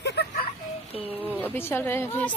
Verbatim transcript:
तो अभी चल रहे हैं फिर